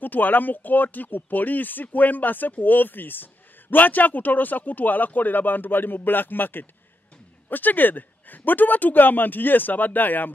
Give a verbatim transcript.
kutwala mu kooti ku poliisi ku embase ku office lwaki akutolosa kutwala kolera bantu bali mu black market okitegedde bwe tuba tugamba nti yes abadde ayamba